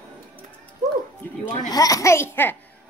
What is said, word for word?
You, you want it? Yeah.